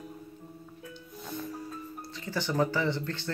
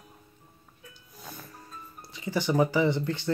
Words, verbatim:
Kita sa mata, sa bix